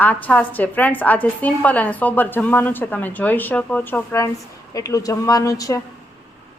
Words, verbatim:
આ છાશ છે ફ્રેન્ડ્સ. આજે સિમ્પલ અને સોબર જમવાનું છે, તમે જોઈ શકો છો ફ્રેન્ડ્સ. એટલું જમવાનું છે.